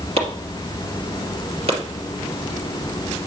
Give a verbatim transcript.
(no speech)